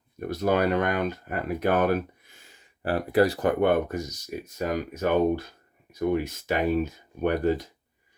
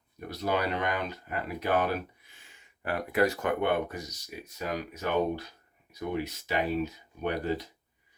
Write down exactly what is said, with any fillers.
that was lying around out in the garden. Uh, it goes quite well because it's it's um it's old, it's already stained, weathered,